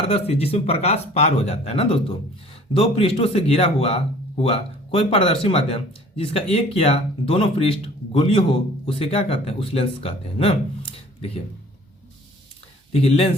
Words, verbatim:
पारदर्शी जिसमें प्रकाश पार हो जाता है ना दोस्तों। दो पृष्ठों से घिरा हुआ हुआ कोई पारदर्शी माध्यम जिसका एक या दोनों पृष्ठ गोलीय हो उसे क्या कहते हैं, उस लेंस कहते हैं ना। देखिए देखिए लेंस